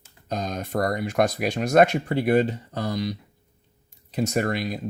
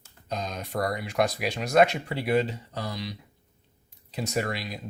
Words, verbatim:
uh, for our image classification, which is actually pretty good um, considering